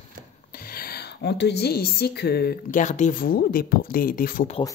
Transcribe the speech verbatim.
On te dit ici que gardez-vous des, des, des faux prophètes.